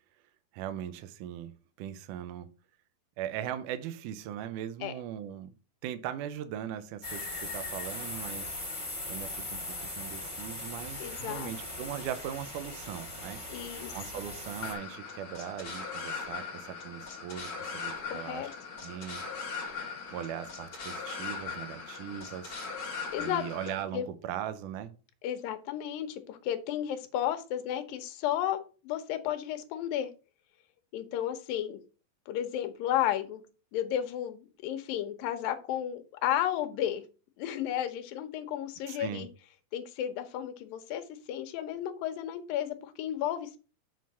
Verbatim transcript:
Realmente, assim, pensando, é é real é difícil, né, É. mesmo tentar me ajudando, assim, as coisas que você tá falando, mas eu ainda fico um pouco, assim, indeciso, mas realmente foi Exato. uma já foi uma solução, né. Uma Isso. solução a gente quebrar ali, conversar, conversar com a minha esposa pra saber o que que ela acha Correto. também, olhar as partes positivas, negativas, e Exato, olhar a porque longo prazo, né. exatamente, porque tem respostas, né, que só você pode responder. Então, assim, por exemplo, ai, eu devo, enfim, casar com A ou B, né, a gente não tem como sugerir, Sim. tem que ser da forma que você se sente, e a mesma coisa na empresa, porque envolve